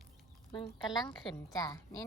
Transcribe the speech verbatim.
มึงกำลังขึ้นจ้ะนี่